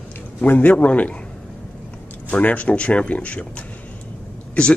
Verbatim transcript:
When they're running for a national championship,